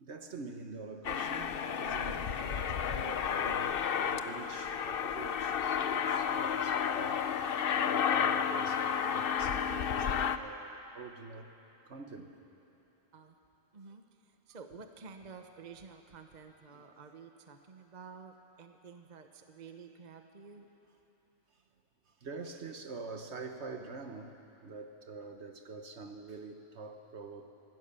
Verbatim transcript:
That's the million dollar question. Original content. Mhm. So, what kind of original content uh, are we talking about? Anything that's really grabbed you? There's this uh, sci-fi drama that uh, that's got some really thought-provoking